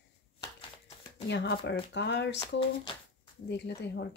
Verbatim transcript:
यहाँ पर कार्ड्स को देख लेते हैं और